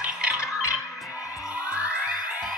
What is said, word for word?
(no speech)